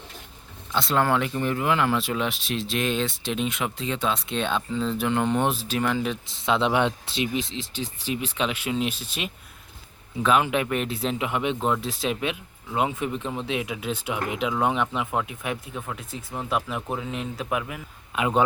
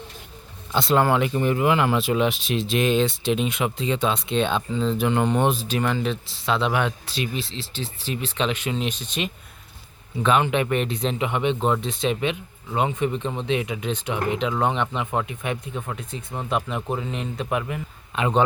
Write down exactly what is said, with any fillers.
আসসালামু আলাইকুম এভরিওয়ান, আমরা চলে আসছি জে এস ট্রেডিং শপ থেকে। তো আজকে আপনাদের জন্য most demanded Sadabahar three piece stitch three piece collection নিয়ে এসেছি। গাউন টাইপের এই ডিজাইনটা হবে, গর্জিয়াস টাইপের লং ফেব্রিকের মধ্যে এটা ড্রেসটা হবে। এটা লং আপনার ফর্টি ফাইভ থেকে ফর্টি সিক্স পর্যন্ত আপনারা করে নিয়ে নিতে পারবেন। আর